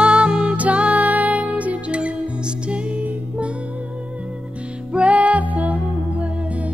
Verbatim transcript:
Sometimes you just take my breath away.